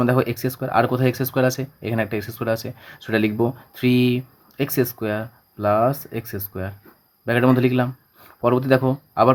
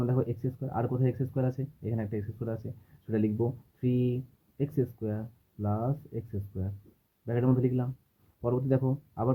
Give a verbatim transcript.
দেখো x square, আর কোথায় x square আছে, এখানে একটা এক্স স্কোয়ার আছে, সেটা লিখবো three x square plus x square, ব্র্যাকেটের মধ্যে লিখলাম। পরবর্তী দেখো আবার